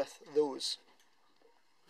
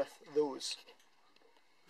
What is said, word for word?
those.